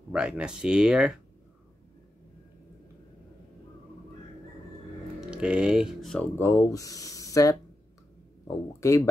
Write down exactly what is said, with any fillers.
brightness here. Okay, so go set. Okay,